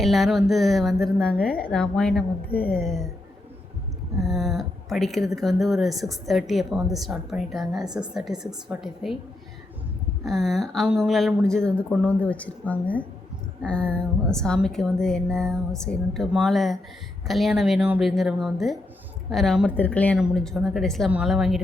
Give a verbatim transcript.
எல்லோரும் வந்து வந்திருந்தாங்க. ராமாயணம் வந்து படிக்கிறதுக்கு வந்து ஒரு சிக்ஸ் தேர்ட்டி அப்போ வந்து ஸ்டார்ட் பண்ணிட்டாங்க. Six thirty six forty five அவங்கவுங்களால முடிஞ்சது வந்து கொண்டு வந்து வச்சுருப்பாங்க. சாமிக்கு வந்து என்ன செய்யணுன்ட்டு மாலை கல்யாணம் வேணும் அப்படிங்கிறவங்க வந்து ராமர் திருக்கல்யாணம் முடிஞ்சோன்னா கடைசியில் மாலை வாங்கிட்டு